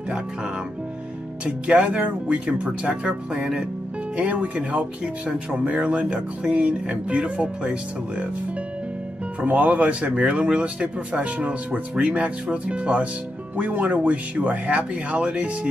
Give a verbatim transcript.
dot com. Together, we can protect our planet and we can help keep Central Maryland a clean and beautiful place to live. From all of us at Maryland Real Estate Professionals with RE/MAX Realty Plus, we want to wish you a happy holiday season.